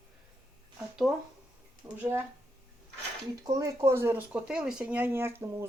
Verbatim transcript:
А то вже відколи кози розкотилися, я ніяк не можу